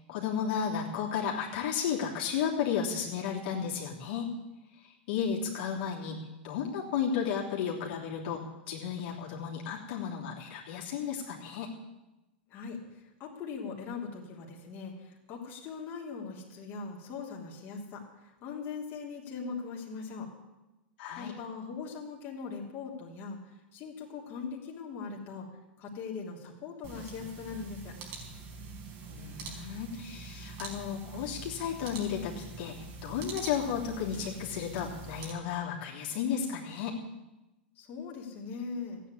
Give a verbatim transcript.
子供が学校から新しい学習アプリを勧められたんですよね。家で使う前にどんなポイントでアプリを比べると自分や子供に合ったものが選びやすいんですかね。はい。アプリを選ぶときはですね、学習内容の質や操作のしやすさ、安全性に注目をしましょう。また、はい。保護者向けのレポートや進捗管理機能もあると、家庭でのサポートがしやすくなるんです。あの、公式サイトを見るときってどんな情報を特にチェックすると内容がわかりやすいんですかね。そうですね。